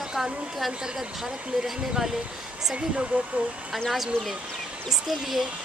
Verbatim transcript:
कानून के अंतर्गत भारत में रहने वाले सभी लोगों को अनाज मिले, इसके लिए